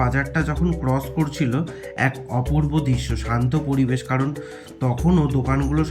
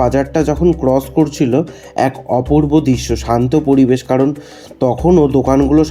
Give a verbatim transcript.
বাজারটা যখন ক্রস করছিল এক অপূর্ব দৃশ্য, শান্ত পরিবেশ, কারণ তখনও দোকানগুলো